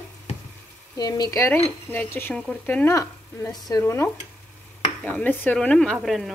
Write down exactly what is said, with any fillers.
የሚቀረኝ ነጭ ሽንኩርትና ምስሩ ነው ያው ምስሩንም አብረን ነው